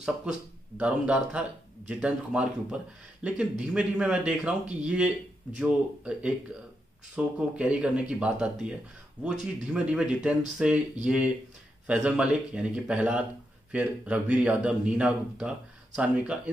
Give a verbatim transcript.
सब कुछ दारोमदार था जितेंद्र कुमार के ऊपर, लेकिन धीमे धीमे मैं देख रहा हूँ कि ये जो एक शो को कैरी करने की बात आती है वो चीज़ धीमे धीमे जितेंद्र से ये फैजल मलिक यानी कि प्रहलाद, फिर रघुवीर यादव, नीना गुप्ता, सान्विका,